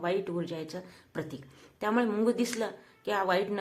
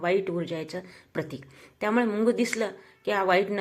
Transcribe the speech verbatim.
वाईट ऊर्जाचं प्रतीक. त्यामुळे मुंग दिसलं की हा वाईट